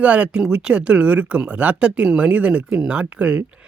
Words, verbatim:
அதிகாரத்தின் உச்சத்தில் இருக்கும் இரத்தத்தின் மனிதனுக்கு நாட்கள்